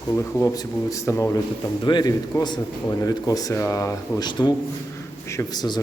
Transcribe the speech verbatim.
Коли хлопці будуть встановлювати там двері, відкоси, ой, не відкоси, а лиштву, щоб все